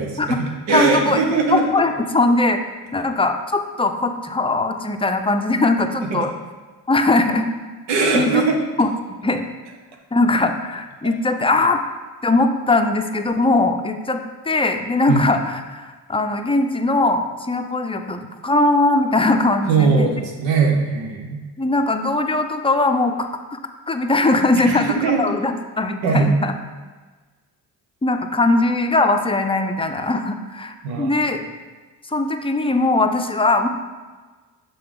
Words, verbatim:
どこへそんで、なんかちょっとこっちこっちみたいな感じで、なんかちょっと、なんか言っちゃって、あーって思ったんですけども、言っちゃって、で、なんか、あの、現地のシンガポール人がポカーンみたいな感じで、そうですね。で、なんか同僚とかはもうクククククみたいな感じで、なんか手を出したみたいな。なんか感じが忘れられないみたいな。で、その時にもう私は